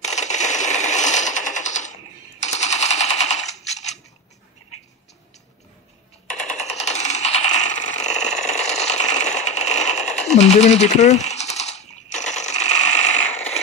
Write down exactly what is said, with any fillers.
बंदे भी नहीं दिख रहे।